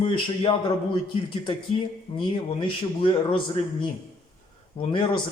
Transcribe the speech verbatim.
Що ядра були тільки такі? Ні, вони ще були розривні. Вони розривні.